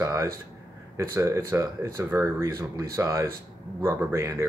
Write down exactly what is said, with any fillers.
sized. It's a it's a it's a very reasonably sized rubber band